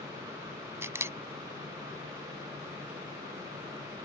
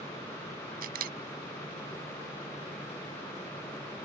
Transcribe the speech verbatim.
(no speech)